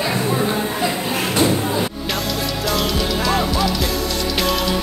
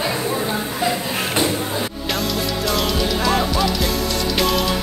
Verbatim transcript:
Numbers don't lie.